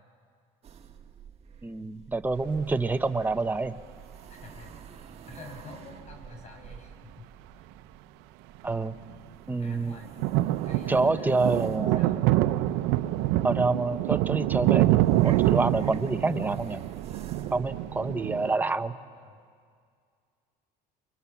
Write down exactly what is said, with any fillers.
Ừ, tại tôi cũng chưa nhìn thấy con mồi nào bao giờ ấy. Một cũng ăn mà sợ vậy. Ờ, ừ, Ra ngoài cái chỗ chơi sao? ở đâu chỗ, chỗ đi chơi với lại bọn thử đồ ăn rồi còn cái gì khác để làm không nhỉ? Không ấy, có cái gì ờ, lạ lạ không?